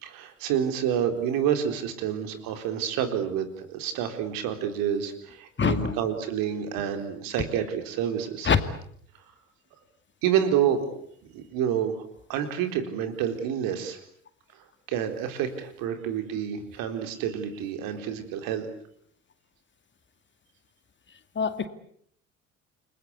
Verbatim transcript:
Since uh, universal systems often struggle with staffing shortages in counseling and psychiatric services, even though you know untreated mental illness can affect productivity, family stability, and physical health. Uh,